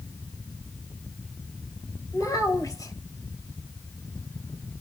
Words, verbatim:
Mouse.